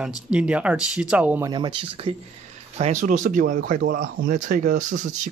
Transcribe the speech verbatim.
零点二七兆欧嘛，两百七十 K， 反应速度是比我那个快多了啊。我们再测一个四十七